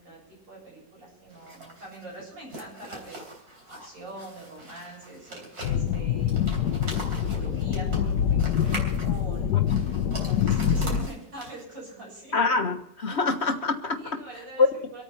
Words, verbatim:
tipo de películas que no, no cambian. El resto me encantan las de acción, de romance, este, psicología, todo lo que tiene que ver con, con mensajes, cosas así. Ah. Y me parece una película